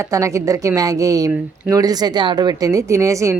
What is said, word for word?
తనకిద్దరికి Maggi noodles అయితే order పెట్టింది. తినేసి